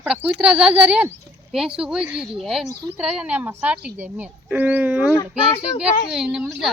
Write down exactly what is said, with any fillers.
આપડા કૂતરા જાજા રે ને ભેંસું હોય ગઈ રે કૂતરા છે ને એમાં સાટી જાય મેં ભેંસું બેઠી હોય ને મજા